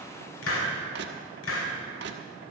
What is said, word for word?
(no speech)